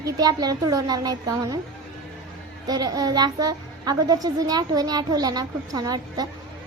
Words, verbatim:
की ते आपल्याला तुडवणार नाहीत का म्हणून. तर असं अगोदरच्या जुन्या आठवणी आठवल्या ना खूप छान वाटतं.